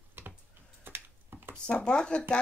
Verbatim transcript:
Собака так